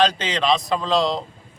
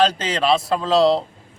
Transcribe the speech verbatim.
రాష్ట్రంలో